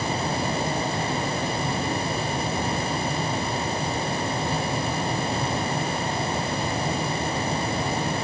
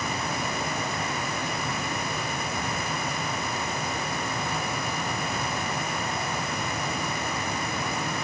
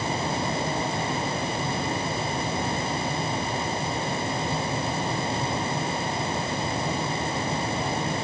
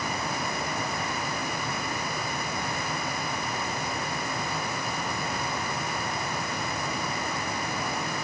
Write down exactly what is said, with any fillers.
(no speech)